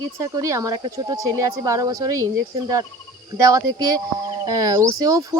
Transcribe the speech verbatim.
চিকিৎসা করি। আমার একটা ছোট ছেলে আছে বারো বছরের, ইঞ্জেকশন দেওয়া থেকে ও সেও